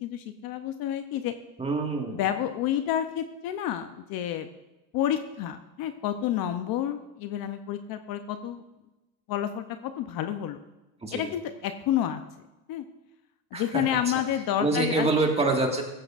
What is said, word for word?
কিন্তু শিক্ষা ব্যবস্থা হয় কি যে হুম। ব্যব ওইটার ক্ষেত্রে না যে পরীক্ষা, হ্যাঁ? কত নম্বর, ইভেন আমি পরীক্ষার পরে কত ফলাফলটা কত ভালো হলো। জি। এটা কিন্তু এখনো আছে, হ্যাঁ? যেখানে আচ্ছা। আমাদের মানে যে দরকার আস evaluate করা যাচ্ছে।